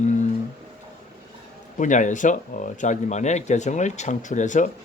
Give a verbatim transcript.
분야에서 자기만의 개성을 창출해서